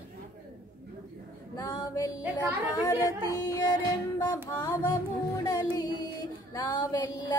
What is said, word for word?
ನಾವೆಲ್ಲ ಭಾರತೀಯರೆಂಬ ಭಾವ ಮೂಡಲಿ, ನಾವೆಲ್ಲ